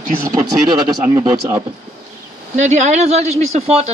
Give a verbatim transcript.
dieses Prozedere des Angebots ab? Na, die eine sollte ich mich sofort